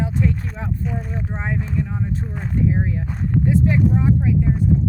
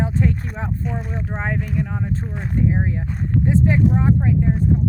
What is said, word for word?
I'll take you out four-wheel driving and on a tour of the area. This big rock right there is called